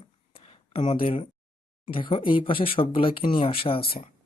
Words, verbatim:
আমাদের দেখো এই পাশে সবগুলাকে নিয়ে আসা আছে।